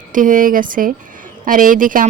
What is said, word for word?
ভর্তি হয়ে গেছে। আর এইদিকে